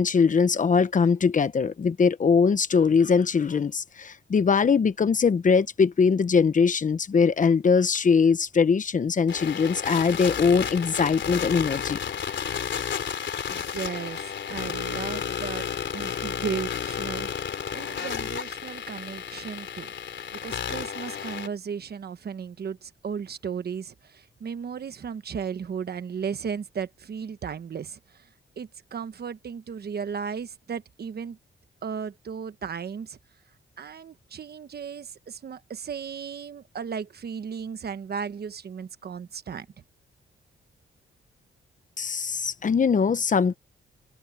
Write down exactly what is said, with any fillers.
Children's all come together with their own stories and children's. Diwali becomes a bridge between the generations where elders share traditions and children's add their own excitement and energy. Yes, I love that generational generational connection too. Because Christmas conversation often includes old stories, memories from childhood, and lessons that feel timeless. It's comforting to realize that even uh, though times and changes, sm- same uh, like feelings and values remains constant. And you know, some